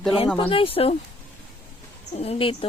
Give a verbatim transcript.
Ito lang naman. Ito guys, oh. Dito.